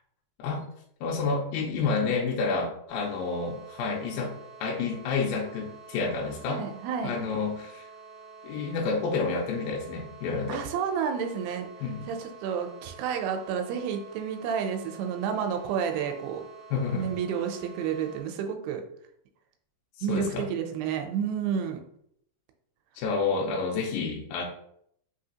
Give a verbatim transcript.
あ、まあその、い、今ね、見たら、あの、はい、イザ、アイ、アイザック・ティアターですか？はい、はい。あの、いなんかオペラもやってるみたいですね。いろいろあ、と。そうなんですね。うん。じゃあちょっと機会があったらぜひ行ってみたいです。その生の声でこう、ね、魅了してくれるっていうのすごく魅そうですか。力ですね。うん。じゃあもう、あの、ぜひ、あ